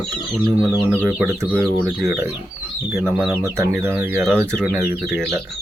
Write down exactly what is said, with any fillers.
ஒன்று மேலே ஒன்று போய் படுத்து போய் ஒழிஞ்சு கிடக்கு. இங்கே நம்ம நம்ம தண்ணி தான் யாராவது வச்சுருக்கோன்னு அதுக்கு தெரியலை.